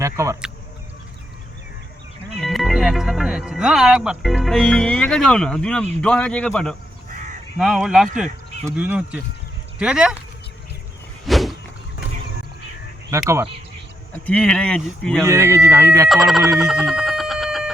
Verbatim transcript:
back cover একসাথে যাচ্ছে না আরেকবার এই একে যাও না দুই ড্র হয়ে জায়গায় পাঠাও না ও লাস্টে তো দুইজন হচ্ছে ঠিক আছে ব্যাক কভার তুই হেরে গেছিস তুই হেরে গেছিস আমি ব্যাক কভার বলে দিয়েছি